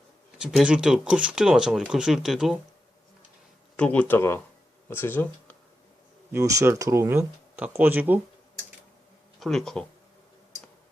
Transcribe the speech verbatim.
지금 배수일 때, 급수일 때도 마찬가지. 급수일 때도 돌고 있다가, 아시죠? 이 오씨알 들어오면 다 꺼지고, 플리커.